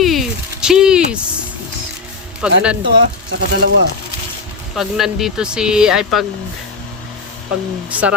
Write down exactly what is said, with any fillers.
Cheese! Pag nan to ah, saka dalawa. Pag nandito si ay pag pag sarap